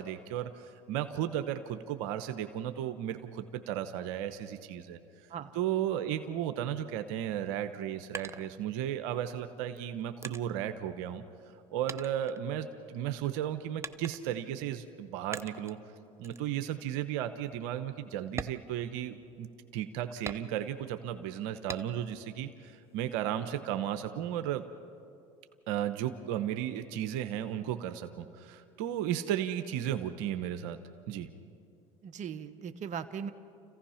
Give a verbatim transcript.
देख के और मैं खुद अगर खुद को बाहर से देखूँ ना तो मेरे को खुद पे तरस आ जाए ऐसी-सी चीज़ है। हाँ। तो एक वो होता है ना जो कहते हैं रैट रेस रैट रेस मुझे अब ऐसा लगता है कि मैं खुद वो रैट हो गया हूँ और मैं मैं सोच रहा हूँ कि मैं किस तरीके से इस बाहर निकलूँ। तो ये सब चीज़ें भी आती है दिमाग में कि जल्दी से एक तो ये कि ठीक-ठाक सेविंग करके कुछ अपना बिज़नेस डाल लूँ जो जिससे कि मैं एक आराम से कमा सकूँ और अ, जो अ, मेरी चीज़ें हैं उनको कर सकूँ। तो इस तरीके की चीज़ें होती हैं मेरे साथ। जी। जी, देखिए वाक़ई में